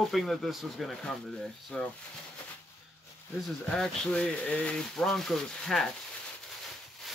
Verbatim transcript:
hoping that this was going to come today. So this is actually a Broncos hat.